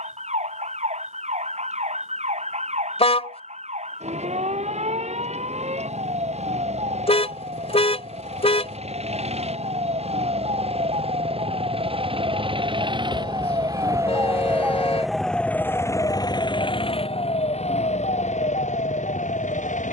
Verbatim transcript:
(no speech)